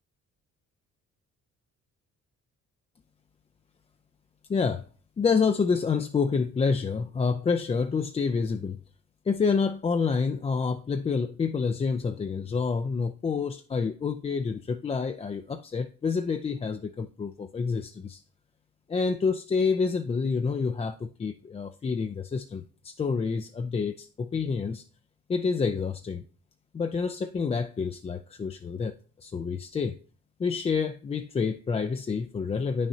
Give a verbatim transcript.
Yeah, there's also this unspoken pleasure, uh, pressure to stay visible. If you're not online, uh, people, people assume something is wrong. No post. Are you okay? Didn't reply. Are you upset? Visibility has become proof of existence. And to stay visible, you know, you have to keep uh, feeding the system. Stories, updates, opinions. It is exhausting. But you know, stepping back feels like social death. So we stay. We share, we trade privacy for relevance.